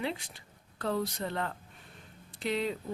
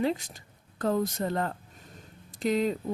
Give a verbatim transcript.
Next, Kausala. K